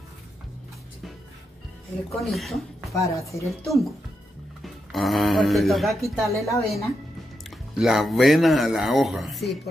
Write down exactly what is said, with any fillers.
el conito para hacer el tungo. Ah, porque ya. Toca quitarle la vena. La vena a la hoja. Sí.